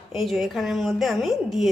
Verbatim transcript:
এই যে এখানের মধ্যে আমি দিয়ে